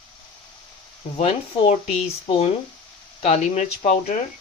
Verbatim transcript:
one four teaspoon काली मिर्च powder,